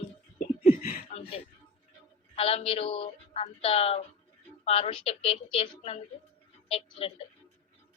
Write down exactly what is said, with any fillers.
అంతే. అలా మీరు అంత ఫార్వర్డ్ స్టెప్ వేసి చేసుకున్నందుకు ఎక్సలెంట్.